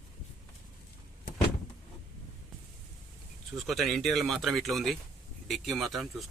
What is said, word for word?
చూసుకోవచ్చండి. ఇంటీరియర్ మాత్రం ఇట్లా ఉంది, డిక్కీ మాత్రం చూసుకో